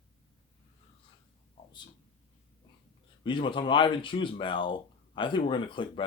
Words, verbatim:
We, by the time I even choose Mel, I think we're going to click better.